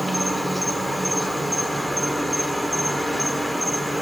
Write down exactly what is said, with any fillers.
(no speech)